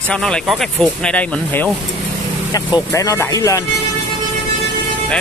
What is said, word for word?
Sao nó lại có cái phuộc ngay đây mình hiểu. Chắc phuộc để nó đẩy lên.